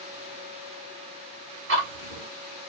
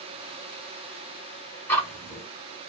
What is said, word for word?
(no speech)